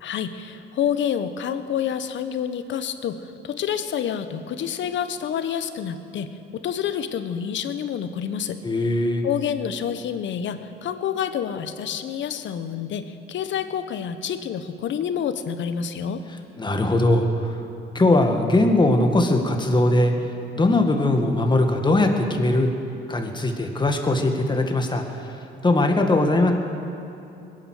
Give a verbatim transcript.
はい。方言を観光や産業に生かすと、土地らしさや独自性が伝わりやすくなって、訪れる人の印象にも残ります。へ方え。言の商品名や観光ガイドは親しみやすさを生んで、経済効果や地域の誇りにもつながりますよ。なるほど。今日は言語を残す活動でどの部分を守るかどうやって決めるかについて詳しく教えていただきました。どうもありがとうございました。